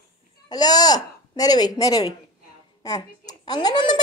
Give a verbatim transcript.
hello നേരെ പോയി നേരെ പോയി ആ അങ്ങനൊന്നും